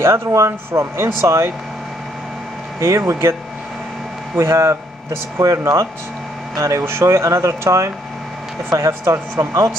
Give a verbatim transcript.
The other one from inside, here we get we have the square knot, and I will show you another time if I have started from outside.